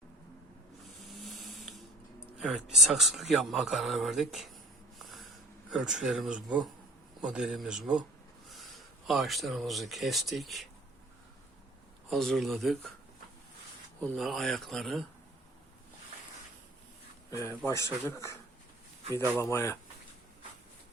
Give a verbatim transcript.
Evet, bir saksılık yapmaya karar verdik. Ölçülerimiz bu. Modelimiz bu. Ağaçlarımızı kestik. Hazırladık. Bunlar ayakları. Ve başladık vidalamaya.